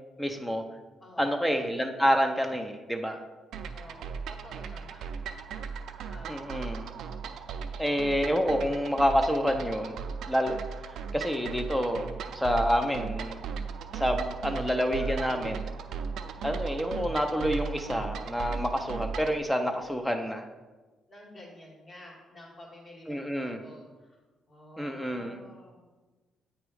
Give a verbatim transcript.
Mismo, ano ka, eh, lantaran ka na, eh, 'di ba? Mm. Eh, ewan ko kung makakasuhan yun, lalo kasi dito sa amin, sa ano lalawigan namin, ano, eh, yung natuloy yung isa na makasuhan, pero yung isa nakasuhan na. Ng ganyan nga, ng pamimili ng Mm. loto. Mm. Oh.